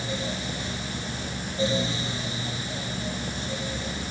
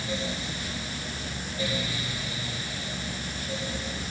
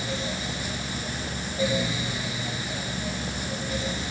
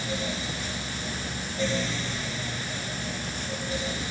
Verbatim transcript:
(no speech)